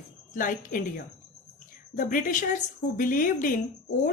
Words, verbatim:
like India. The Britishers, who believed in old